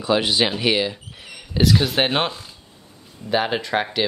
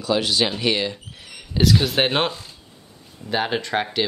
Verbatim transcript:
enclosures down here is because they're not that attractive.